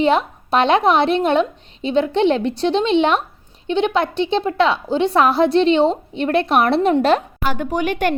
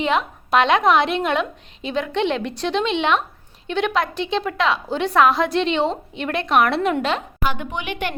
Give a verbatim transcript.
പല കാര്യങ്ങളും ഇവർക്ക് ലഭിച്ചതുമില്ല. ഇവർ പറ്റിക്കപ്പെട്ട ഒരു സാഹചര്യവും ഇവിടെ കാണുന്നുണ്ട്. അതുപോലെ തന്നെ